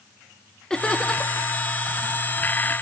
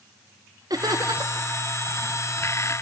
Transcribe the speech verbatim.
(no speech)